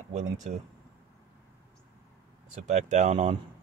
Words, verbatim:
willing to to back down on.